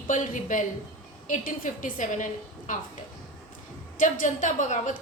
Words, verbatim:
people rebel eighteen fifty seven and after, जब जनता बगावत